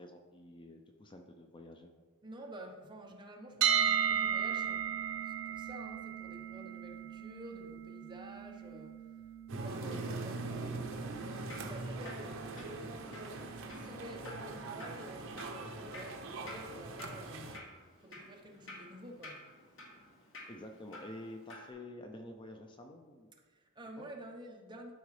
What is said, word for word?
raison qui te pousse un peu de voyager? Non, bah, enfin, généralement, je pense que les gens qui voyagent, c'est un peu c'est pour ça, hein, c'est pour découvrir de nouvelles cultures, de nouveaux paysages, euh, voir euh, ça, ça peut être ce pays, c'est pas grave, euh, pour découvrir quelque chose de nouveau, quoi. Exactement. Et t'as fait un dernier voyage récemment ou Euh, ou moi, pas? les derniers, les derniers